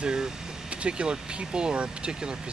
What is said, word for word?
there particular people or a particular position?